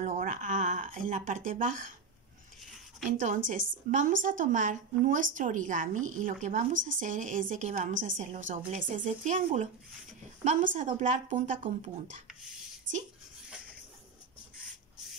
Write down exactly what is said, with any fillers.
color a, en la parte baja. Entonces vamos a tomar nuestro origami y lo que vamos a hacer es de que vamos a hacer los dobleces de triángulo. Vamos a doblar punta con punta, ¿sí?